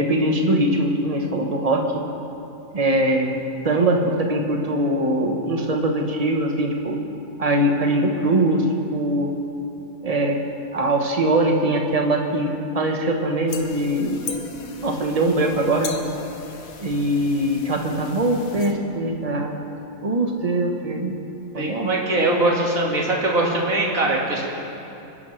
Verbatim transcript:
dependente do ritmo, que nem você falou do rock, é, samba, eu também curto uns sambas antigos, assim, tipo, Arlindo Cruz, tipo, é, a Alcione tem aquela que faleceu também, de... Nossa, me deu um branco agora. E ela cantava, vou festejar o seu filho. E como é que é? Eu gosto de samba. Sabe o que eu gosto também, cara? Que eu